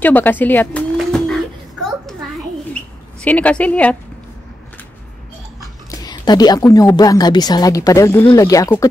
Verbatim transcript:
Coba kasih lihat. Sini kasih lihat. Tadi aku nyoba nggak bisa lagi, padahal dulu lagi aku kecil.